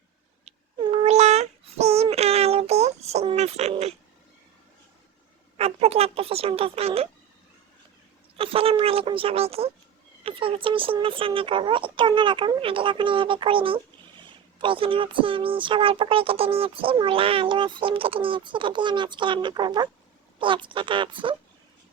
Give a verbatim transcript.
मुला, सीम आणि आलू दे शिंग मसाला. অদ্ভুত লাগতেছে শুনতেছ তাই না? আসসালামু আলাইকুম সবাইকে. আজকে হচ্ছে আমি শিং মাছ রান্না করবো, একটু অন্যরকম, আগে কখনো এভাবে করি নাই. তো এখানে হচ্ছে আমি সব অল্প করে কেটে নিয়েছি, মূলা, আলু আর সিম কেটে নিয়েছি, এটা দিয়ে আমি আজকে রান্না করব. পেঁয়াজ কাটা আছে,